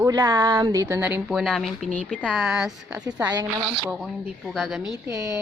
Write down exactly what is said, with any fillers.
ulam. Dito na rin po namin pinipitas kasi sayang naman po kung hindi po gagamitin.